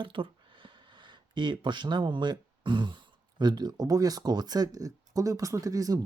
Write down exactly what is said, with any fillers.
І почнемо ми обов'язково. Це, коли ви послухаєте різні